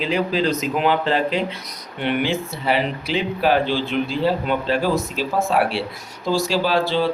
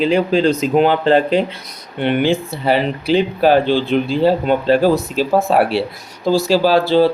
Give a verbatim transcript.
गए, फिर उसी घुमा फिरा के मिस हैंडक्लिफ का जो ज्वेलरी है घुमा फिरा के उसी के पास आ गया। तो उसके बाद जो